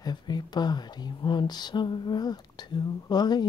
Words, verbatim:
Everybody wants a rock to wind